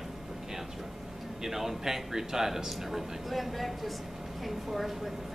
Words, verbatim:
for cancer, you know, and pancreatitis and everything. Glenn Beck just came forth with